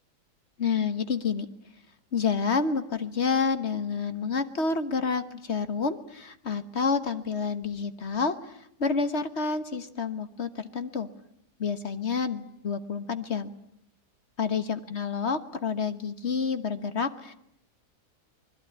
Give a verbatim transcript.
Nah, jadi gini, jam bekerja dengan mengatur gerak jarum atau tampilan digital berdasarkan sistem waktu tertentu, biasanya dua puluh empat jam. Pada jam analog, roda gigi bergerak